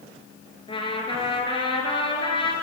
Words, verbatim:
(no speech)